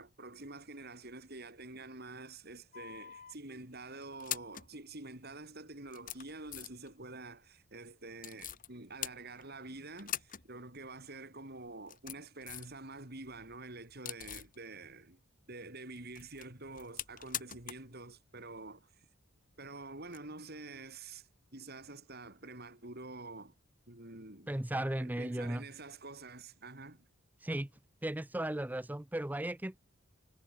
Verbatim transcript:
próximas generaciones que ya tengan más este cimentado cimentada esta tecnología, donde sí se pueda este alargar la vida. Yo creo que va a ser como una esperanza más viva, ¿no? El hecho de, de, de, de vivir ciertos acontecimientos, pero pero bueno, no sé, es quizás hasta prematuro mmm, pensar en pensar ello, en ¿no? esas cosas. Ajá. Sí, tienes toda la razón, pero vaya que